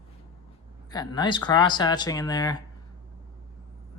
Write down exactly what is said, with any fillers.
Got nice cross hatching in there.